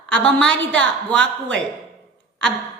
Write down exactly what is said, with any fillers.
അപമാനിത വാക്കുകൾ